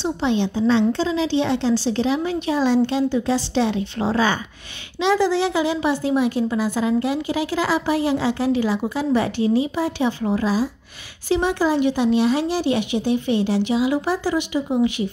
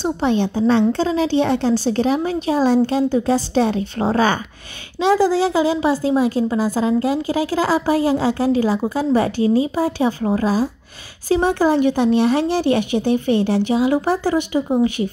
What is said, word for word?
supaya tenang karena dia akan segera menjalankan tugas dari Flora. Nah, tentunya kalian pasti makin penasaran kan kira-kira apa yang akan dilakukan Mbak Dini pada Flora? Simak kelanjutannya hanya di S C T V dan jangan lupa terus dukung Syifa.